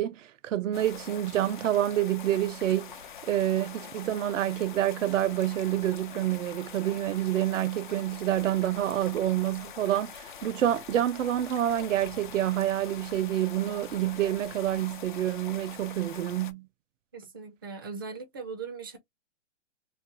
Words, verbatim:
Kadınlar için cam tavan dedikleri şey e, hiçbir zaman erkekler kadar başarılı gözükmemeleri, kadın yöneticilerin erkek yöneticilerden daha az olması falan. Bu cam tavan tamamen gerçek ya, hayali bir şey değil. Bunu iliklerime kadar hissediyorum ve çok üzgünüm. Kesinlikle. Özellikle bu durum iş